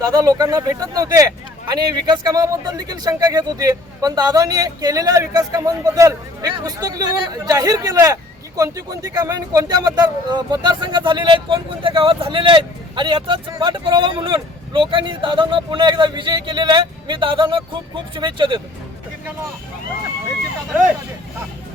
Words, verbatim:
दादा लोकांना भेटत नव्हते आणि विकास कामाबद्दल देखील शंका घेत होते, पण दादांनी केलेल्या विकास कामांबद्दल एक पुस्तक लिहून जाहीर केलं की कोणती कोणती कामे आणि कोणत्या मतदार मतदारसंघात झालेले आहेत, कोणकोणत्या गावात झालेले आहेत आणि याचाच पाठपुरावा म्हणून लोकांनी दादांना पुन्हा एकदा विजयी केलेला आहे। मी दादांना खूप खूप शुभेच्छा देतो।